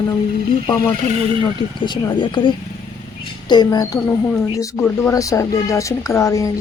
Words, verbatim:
ਨਵੀਂ ਵੀਡੀਓ ਪਾਵਾਂ ਤੁਹਾਨੂੰ ਉਹਦੀ ਨੋਟੀਫਿਕੇਸ਼ਨ ਆ ਜਾਇਆ ਕਰੇ। ਤੇ ਮੈਂ ਤੁਹਾਨੂੰ ਹੁਣ ਜਿਸ ਗੁਰਦੁਆਰਾ ਸਾਹਿਬ ਦੇ ਦਰਸ਼ਨ ਕਰਾ ਰਹੀ ਹਾਂ ਜੀ।